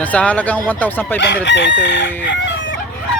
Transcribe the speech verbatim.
Sa halagang one thousand five hundred po, ito ay